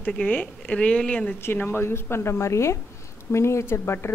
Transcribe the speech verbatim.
இதுக்கு ரியலி அந்த சி நம்ம யூஸ் பண்ணுற மாதிரியே மினியேச்சர் பட்டர்